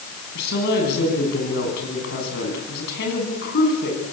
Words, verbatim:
Barcelona deserved the penalty to the President. It was a ten perfect